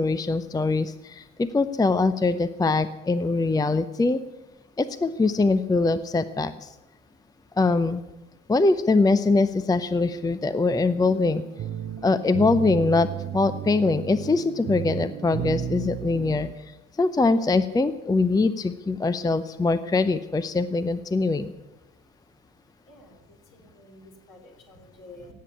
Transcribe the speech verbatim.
inspiration stories people tell after the fact. In reality, it's confusing and full of setbacks. Um, what if the messiness is actually true that we're evolving, uh, evolving, not fa- failing? It's easy to forget that progress isn't linear. Sometimes I think we need to give ourselves more credit for simply continuing.